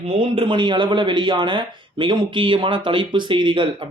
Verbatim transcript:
மூன்று மணி அளவில் வெளியான மிக முக்கியமான தலைப்பு செய்திகள்